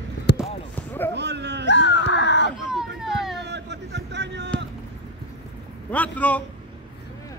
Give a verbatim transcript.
quattro